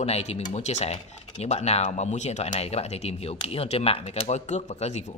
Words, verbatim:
này thì mình muốn chia sẻ. Những bạn nào mà mua chiếc điện thoại này các bạn thể tìm hiểu kỹ hơn trên mạng về các gói cước và các dịch vụ